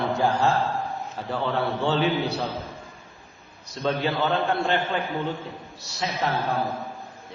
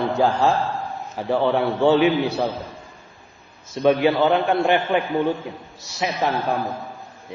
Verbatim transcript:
jahat, ada orang zalim misalnya. Sebagian orang kan refleks mulutnya, setan kamu.